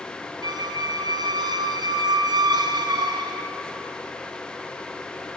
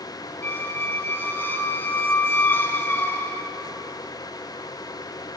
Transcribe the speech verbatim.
(no speech)